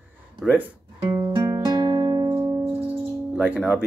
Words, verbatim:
riff like an R